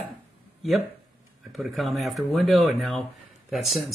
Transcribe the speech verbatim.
Yep, I put a comma after window, and now that sentence